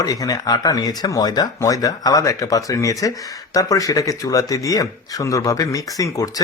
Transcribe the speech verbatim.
এখানে আটা নিয়েছে, ময়দা ময়দা আলাদা একটা পাত্রে নিয়েছে, তারপরে সেটাকে চুলাতে দিয়ে সুন্দরভাবে মিক্সিং করছে।